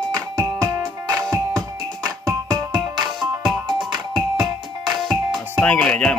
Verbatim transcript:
अस्तांगिल जाए